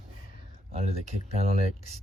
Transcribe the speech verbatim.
under the kick panel next